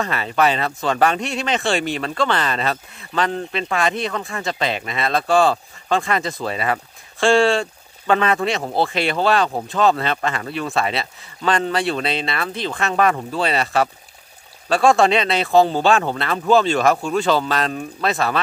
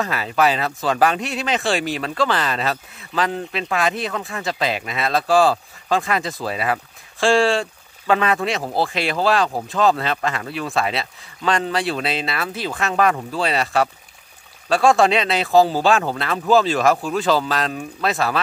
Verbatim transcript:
หายไปนะครับส่วนบางที่ที่ไม่เคยมีมันก็มานะครับมันเป็นปลาที่ค่อนข้างจะแปลกนะฮะแล้วก็ค่อนข้างจะสวยนะครับคือมันมาตรงนี้ผมโอเคเพราะว่าผมชอบนะครับอาหารนกยูงสายเนี่ยมันมาอยู่ในน้ำที่อยู่ข้างบ้านผมด้วยนะครับแล้วก็ตอนนี้ในคลองหมู่บ้านผมน้ำท่วมอยู่ครับคุณผู้ชมมันไม่สามารถ